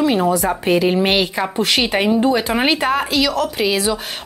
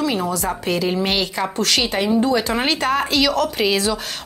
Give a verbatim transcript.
luminosa per il make up, uscita in due tonalità. Io ho preso